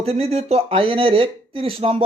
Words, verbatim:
প্রতিনিধিত্ব আইনের একত্রিশ নম্বর